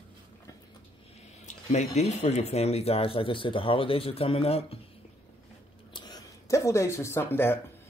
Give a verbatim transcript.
Make these for your family, guys. Like I said, the holidays are coming up. Deviled eggs is something that